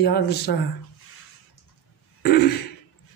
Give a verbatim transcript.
याद शाह।